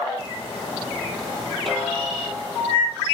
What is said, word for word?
(no speech)